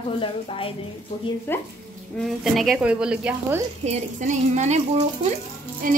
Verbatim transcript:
হ'ল আৰু বাই এজনী পঢ়ি আছে তেনেকৈ কৰিবলগীয়া হ'ল। সেয়া দেখিছেনে ইমানে বৰষুণ